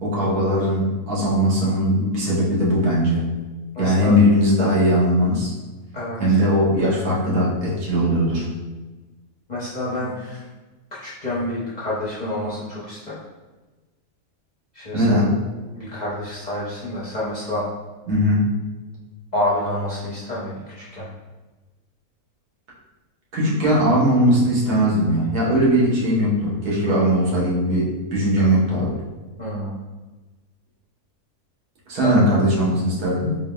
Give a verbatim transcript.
O kavgaların azalmasının bir sebebi de bu bence. Yani hem Mesela birbirinizi daha iyi anlamanız hem evet. de o yaş farkı da etkili oluyordur. Mesela ben küçükken bir kardeşimin olmasını çok isterdim. Şimdi sen Neden? bir kardeş sahipsin de sen mesela Hı hı. abin olmasını ister miydin küçükken? Küçükken abim olmasını istemezdim ya. Ya öyle bir şeyim yoktu. Keşke bir abim olsaydı gibi bir düşüncem yoktu abi. Hmm. Sen neden kardeşin olmasını isterdin?